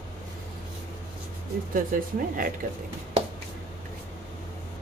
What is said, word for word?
इस तरह से इसमें ऐड कर देंगे।